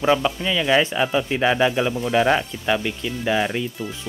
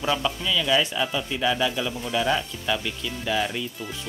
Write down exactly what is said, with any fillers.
Perabaknya ya guys, atau tidak ada gelembung udara, kita bikin dari tusuk